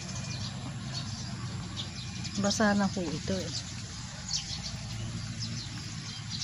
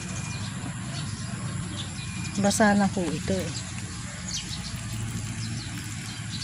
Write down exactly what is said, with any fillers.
Basa na po ito eh.